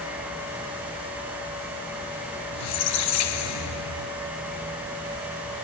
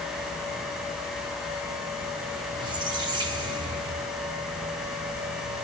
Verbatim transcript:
(no speech)